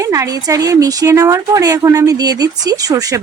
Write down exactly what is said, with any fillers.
নাড়িয়ে চাড়িয়ে মিশিয়ে নেওয়ার পরে এখন আমি দিয়ে দিচ্ছি সর্ষে